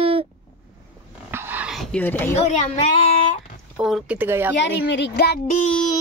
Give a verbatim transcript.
Yaudah, yuk. Ya, Me. Oh, kita gaya apa? Yari mirip Gadi.